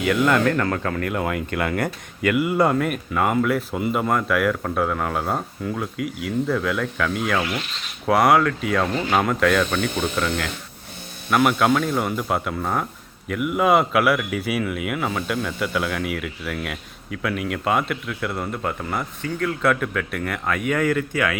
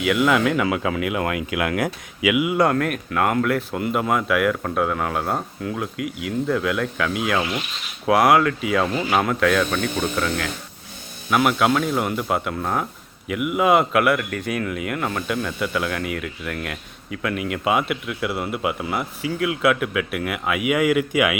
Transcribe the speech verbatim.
எல்லாமே நம்ம கம்பெனியில் வாங்கிக்கலாங்க. எல்லாமே நாம்ளே சொந்தமாக தயார் பண்ணுறதுனால தான் உங்களுக்கு இந்த விலை கம்மியாகவும் குவாலிட்டியாகவும் நாம் தயார் பண்ணி கொடுக்குறோங்க. நம்ம கம்பெனியில் வந்து பார்த்தோம்னா எல்லா கலர் டிசைன்லேயும் நம்மகிட்ட மெத்த தலகாணி இருக்குதுங்க. இப்போ நீங்கள் பார்த்துட்ருக்கிறது வந்து பார்த்தோம்னா சிங்கிள் காட்டு பெட்டுங்க. ஐயாயிரத்தி ஐ